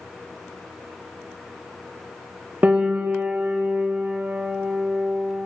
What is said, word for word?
(no speech)